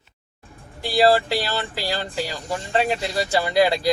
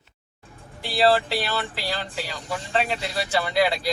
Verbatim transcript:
టియో టియో టియో టియో గుండ్రంగా తిరిగి వచ్చామండి. అక్కడ